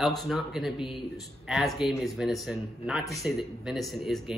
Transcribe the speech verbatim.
Elk's not going to be as gamey as venison. Not to say that venison is gamey.